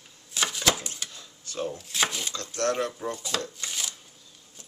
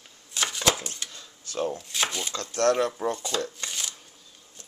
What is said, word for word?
So we'll cut that up real quick.